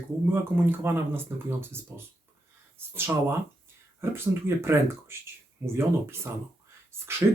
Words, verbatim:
była komunikowana w następujący sposób. Strzała reprezentuje prędkość. Mówiono, pisano. Skrzydła